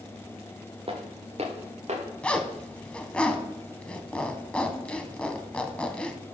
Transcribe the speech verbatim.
(no speech)